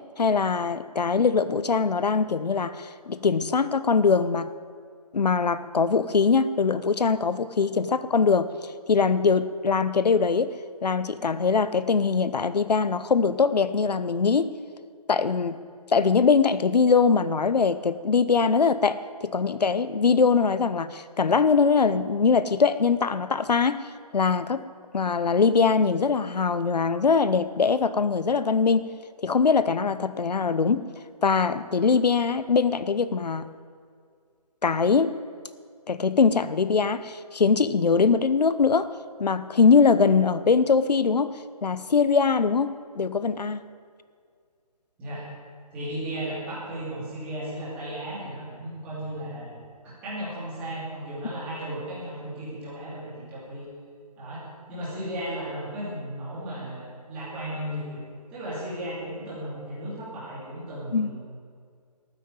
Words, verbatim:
hay là cái lực lượng vũ trang nó đang kiểu như là để kiểm soát các con đường mà mà là có vũ khí nhá, lực lượng vũ trang có vũ khí kiểm soát các con đường, thì làm điều làm cái điều đấy làm chị cảm thấy là cái tình hình hiện tại ở Libya nó không được tốt đẹp như là mình nghĩ. Tại tại vì nhá, bên cạnh cái video mà nói về cái Libya nó rất là tệ thì có những cái video nó nói rằng là cảm giác như nó rất là như là trí tuệ nhân tạo nó tạo ra ấy, là các là, là Libya nhìn rất là hào nhoáng, rất là đẹp đẽ và con người rất là văn minh. Thì không biết là cái nào là thật, cái nào là đúng. Và cái Libya ấy, bên cạnh cái việc mà cái cái cái tình trạng của Libya khiến chị nhớ đến một đất nước nữa mà hình như là gần ở bên châu Phi đúng không? Là Syria đúng không? Đều có vần A. Yeah. Thì Libya nằm Bắc Phi, còn Syria sẽ là Tây Á, thì nó cũng coi như là cách nhau không xa, mặc dù nó là hai châu lục khác nhau, bên kia thì châu Á, bên này thì châu Phi. Đó. Nhưng mà Syria lại là một cái hình mẫu mà lạc quan hơn nhiều. Tức là Syria cũng từng là một nhà nước thất bại và cũng từng